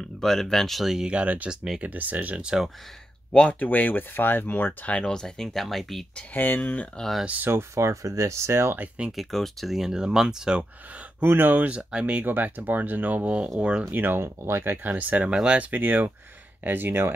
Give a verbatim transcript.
but eventually you got to just make a decision. So walked away with five more titles. I think that might be ten uh, so far for this sale. I think it goes to the end of the month, so who knows? I may go back to Barnes and Noble, or, you know, like I kind of said in my last video, as you know,